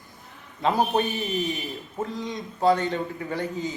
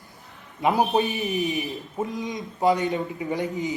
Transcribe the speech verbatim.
நம்ம போய் புல் பாதையில் விட்டுட்டு விலகி